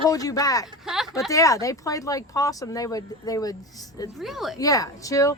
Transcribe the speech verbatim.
hold you back. But yeah, they played like possum. They would, they would. Really? Yeah, chill.